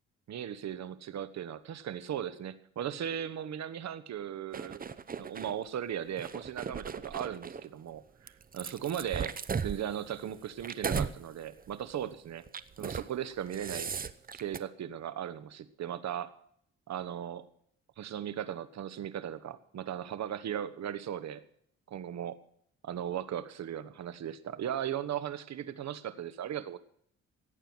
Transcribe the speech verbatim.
見える星座も違うっていうのは確かにそうですね。私も南半球の、まあ、オーストラリアで星眺めたことあるんですけども、あのそこまで全然あの着目して見てなかったので、またそうですね。そのそこでしか見れない星座っていうのがあるのも知って、また、あの、星の見方の楽しみ方とか、またあの幅が広がりそうで、今後もあのワクワクするような話でした。いやー、いろんなお話聞けて楽しかったです。ありがとう